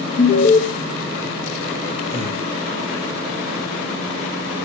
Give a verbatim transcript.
(no speech)